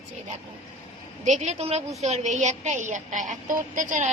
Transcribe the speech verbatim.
দেখো, দেখলে তোমরা বুঝতে পারবে এই একটা এই একটা এত অত্যাচার।